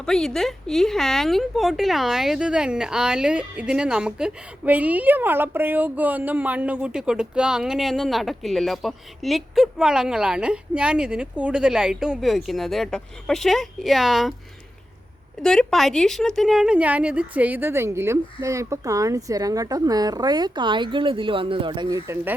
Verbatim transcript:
അപ്പോൾ ഇത് ഈ ഹാങ്ങിങ് പോട്ടിലായത് തന്നെ ആല് ഇതിന് നമുക്ക് വലിയ വളപ്രയോഗമൊന്നും മണ്ണ് കൂട്ടി കൊടുക്കുക അങ്ങനെയൊന്നും നടക്കില്ലല്ലോ. അപ്പോൾ ലിക്വിഡ് വളങ്ങളാണ് ഞാനിതിന് കൂടുതലായിട്ടും ഉപയോഗിക്കുന്നത് കേട്ടോ. പക്ഷേ ഇതൊരു പരീക്ഷണത്തിനാണ് ഞാനിത് ചെയ്തതെങ്കിലും ഞാൻ ഇപ്പോൾ കാണിച്ചു തരാം കേട്ടോ. നിറയെ കായ്കൾ ഇതിൽ വന്ന് തുടങ്ങിയിട്ടുണ്ട്.